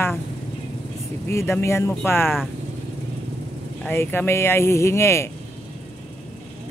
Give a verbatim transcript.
Sige, damihan mo pa. Ay kami ay hihingi.